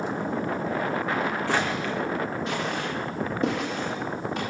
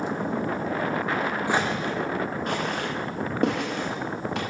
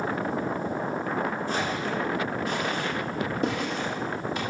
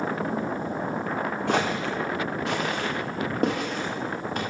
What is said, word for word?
(no speech)